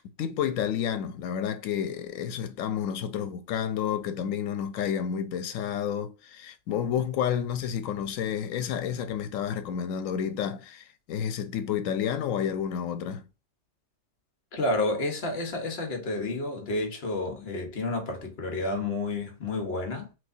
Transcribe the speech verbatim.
tipo italiano. La verdad que eso estamos nosotros buscando, que también no nos caiga muy pesado. Vos, vos cuál, no sé si conocés, esa, esa que me estabas recomendando ahorita, ¿es ese tipo italiano o hay alguna otra? Claro, esa, esa, esa que te digo, de hecho, eh, tiene una particularidad muy, muy buena.